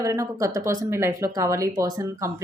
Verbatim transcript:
ఎవరైనా ఒక కొత్త పర్సన్ మీ లైఫ్లో కావాలి, ఈ పర్సన్ కంప్లీట్